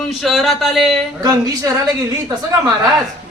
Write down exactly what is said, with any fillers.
शहरात आले. गंगी शहराला गेली तसं का महाराज?